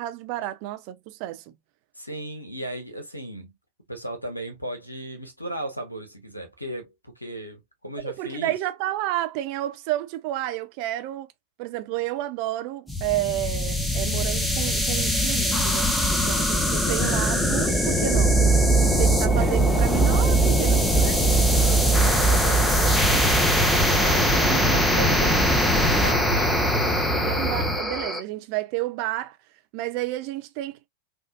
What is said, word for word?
Caso de barato, nossa, sucesso. Sim, e aí, assim, o pessoal também pode misturar os sabores se quiser. Porque, porque como eu já Sim, porque daí já fiz. tá lá, tem a opção, tipo, ah, eu quero. Por exemplo, eu adoro é, é morango com, com chilique, né? Então, assim, se eu tenho lá duas, por que não? Se ele tá fazendo pra menor, por que não, né? Tem lá, beleza, a gente vai ter o bar, mas aí a gente tem que